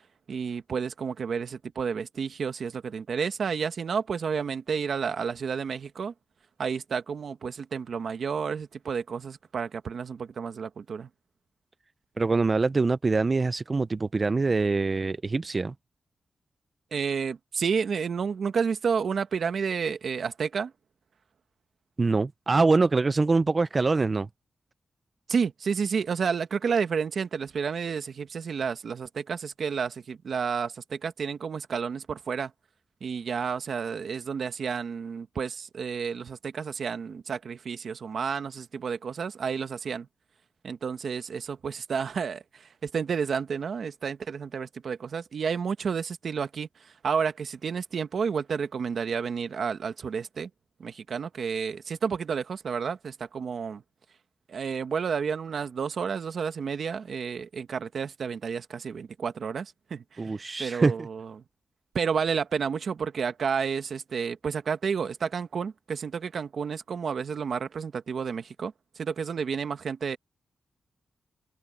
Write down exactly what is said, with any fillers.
y puedes como que ver ese tipo de vestigios si es lo que te interesa. Y ya si no, pues obviamente ir a la, a la Ciudad de México. Ahí está como pues el Templo Mayor, ese tipo de cosas para que aprendas un poquito más de la cultura. Pero cuando me hablas de una pirámide es así como tipo pirámide egipcia. Eh, sí, eh, ¿nun- ¿nunca has visto una pirámide eh, azteca? No. Ah, bueno, creo que son con un poco de escalones, ¿no? Sí, sí, sí, sí. O sea, la- creo que la diferencia entre las pirámides egipcias y las, las aztecas es que las, egip- las aztecas tienen como escalones por fuera y ya, o sea, es donde hacían, pues, eh, los aztecas hacían sacrificios humanos, ese tipo de cosas, ahí los hacían. Entonces, eso pues está, está interesante, ¿no? Está interesante ver este tipo de cosas y hay mucho de ese estilo aquí. Ahora que si tienes tiempo, igual te recomendaría venir al, al sureste mexicano, que sí está un poquito lejos, la verdad, está como eh, vuelo de avión unas dos horas, dos horas y media. Eh, en carretera sí te aventarías casi veinticuatro horas. Ush. Pero, pero vale la pena mucho porque acá es este, pues acá te digo, está Cancún, que siento que Cancún es como a veces lo más representativo de México. Siento que es donde viene más gente